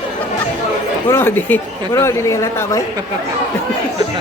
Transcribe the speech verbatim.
Puro di, puro di halata ba?